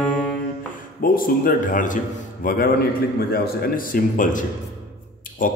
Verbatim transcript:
બહુ સુંદર ઢાળ છે, વગાડવાની એટલી જ મજા આવશે અને સિમ્પલ છે.